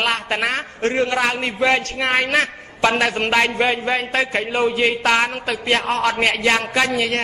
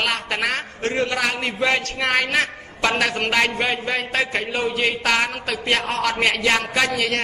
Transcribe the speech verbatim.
là ta ná riêng ràng đi về ngay nè phần này sầm đai về về tới cái lô dây ta nó tới tia ọt mẹ giang canh như